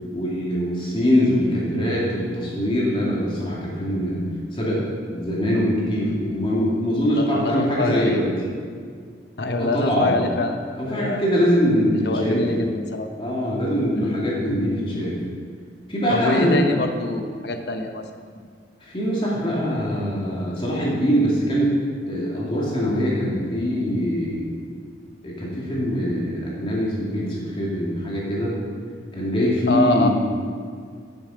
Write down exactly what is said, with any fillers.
وال والscenes والكادرات والتصوير لا، لا، لا الصراحة كان سَبَق زمانه بكتير، وما وما أظنش حد عمل حاجة زيّه دلوقتي. أيوه، آه لا، لا طبعًا الظواهر دي آه، فعلًا آه في حاجات كده لازم بتبقى جميلة تتشاف، جدًا صراحة. آه لازم الحاجات من دي تتشاف. في بقى طب وإيه تاني برضه حاجات تانية مثلًا؟ في نُسَخ بقى صلاح الدين بس كانت آآ أدوار ثانوية، كان في كان في فيلم أجنبي اسمه gates of heaven حاجة كده، كان جاي آه، آه. فيه